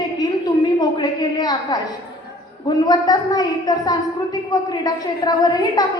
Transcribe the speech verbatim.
देखील तुम्ही मोकळे केले आकाश. गुणवत्ताच नाही तर सांस्कृतिक व क्रीडा क्षेत्रावरही टाकले